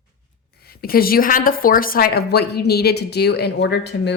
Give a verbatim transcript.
because you had the foresight of what you needed to do in order to move